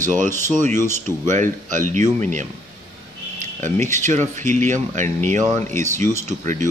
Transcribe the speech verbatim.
is also used to weld aluminium. A mixture of helium and neon is used to produce